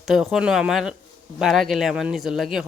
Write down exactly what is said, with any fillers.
তো এখনও আমার বাড়া গেলে আমার নিজের লাগে